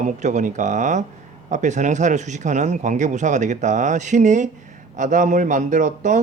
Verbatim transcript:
목적어니까 앞에 선행사를 수식하는 관계부사가 되겠다. 신이 아담을 만들었던